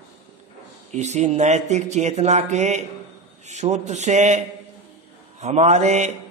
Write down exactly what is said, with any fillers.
इसी नैतिक चेतना के सूत्र से हमारे